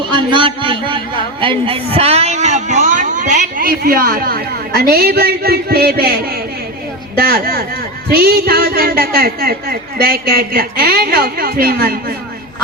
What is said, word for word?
are not and sign a bond that if you are unable to pay back the three thousand ducats back at the end of three months,